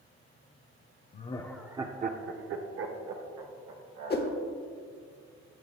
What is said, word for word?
(no speech)